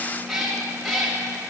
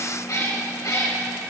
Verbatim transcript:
(no speech)